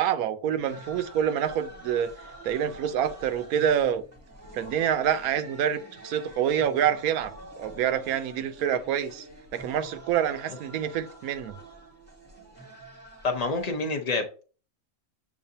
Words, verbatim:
صعبة، وكل ما نفوز كل ما ناخد تقريبا فلوس اكتر وكده. فالدنيا لا، عايز مدرب شخصيته قوية وبيعرف يلعب او بيعرف يعني يدير الفرقة كويس. لكن مارسيل كولر انا حاسس ان الدنيا فلتت منه. طب ما ممكن مين يتجاب؟